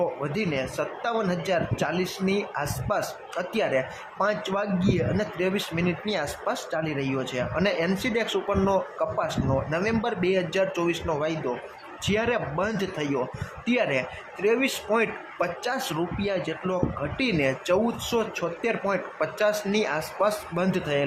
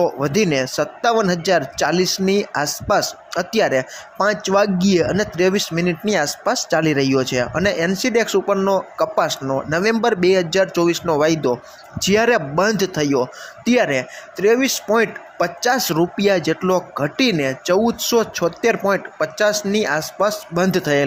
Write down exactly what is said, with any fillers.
વધીને સત્તાવન હજાર ચાલીસની આસપાસ અત્યારે પાંચ વાગ્યે અને ત્રેવીસ મિનિટની આસપાસ ચાલી રહ્યો છે। અને એનસીડેક્સ ઉપરનો કપાસનો નવેમ્બર બે હજાર ચોવીસનો વાયદો જ્યારે બંધ થયો ત્યારે ત્રેવીસ પોઈન્ટ પચાસ રૂપિયા જેટલો ઘટીને ચૌદસો છોતેર પોઈન્ટ પચાસની આસપાસ બંધ થયેલ।